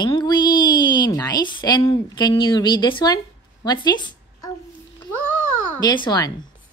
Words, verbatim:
Penguin. Nice. And can you read this one? What's this? A rock. This one.